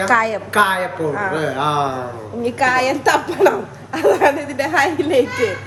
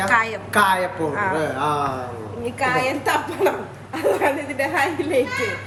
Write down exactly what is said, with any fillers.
കായം കായ പൗഡർ. ഈ കായം തപ്പണം, അതാണ് ഇതിന്റെ ഹൈലൈറ്റ്.